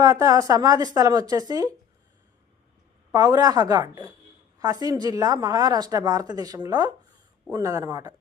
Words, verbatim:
తర్వాత సమాధి స్థలం వచ్చేసి పౌరాహఘాట్, హసీం జిల్లా, మహారాష్ట్ర, భారతదేశంలో ఉన్నదన్నమాట.